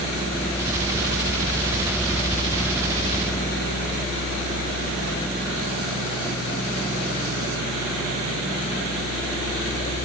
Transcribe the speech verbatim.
(no speech)